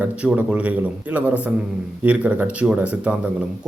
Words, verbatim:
கட்சியோட கொள்கைகளும் இளவரசன் இருக்கிற கட்சியோட சித்தாந்தங்களும்